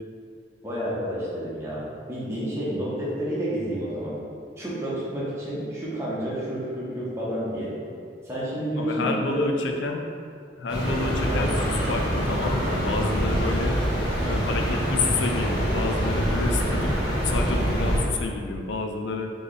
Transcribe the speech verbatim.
Vay arkadaş dedim ya. Bildiğin şey not defteriyle gezeyim o zaman. Çupra tutmak için şu kanca şu şu şu falan diye. Sen şimdi Abi diyorsun her ki balığı çeken her balığı çeken süs farklı, tamam mı? Bazıları böyle e, hareketli süse geliyor. Bazıları böyle sıkı sadece duran süse geliyor. Bazıları